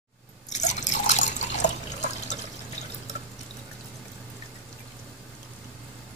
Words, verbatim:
(no speech)